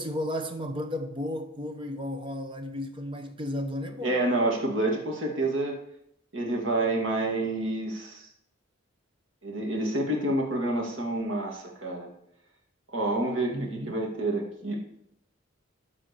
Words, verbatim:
Se rolasse uma banda boa, cover, igual rola lá de vez em quando, mais pesadona, é bom. É, não, acho que o Blood com certeza ele vai mais. Ele, ele sempre tem uma programação massa, cara. Ó, vamos ver aqui o que, que vai ter aqui.